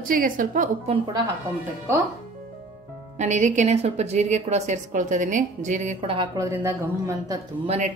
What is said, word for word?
ರುಚಿಗೆ ಸ್ವಲ್ಪ ಉಪ್ಪನ್ನು ಕೂಡ ಹಾಕೊಬೇಕು. ನಾನು ಇದಕ್ಕೇನೆ ಸ್ವಲ್ಪ ಜೀರಿಗೆ ಕೂಡ ಸೇರಿಸ್ಕೊಳ್ತಾ ಇದ್ದೀನಿ. ಜೀರಿಗೆ ಕೂಡ ಹಾಕೊಳ್ಳೋದ್ರಿಂದ ಗಮ್ ಅಂತ ತುಂಬಾನೇ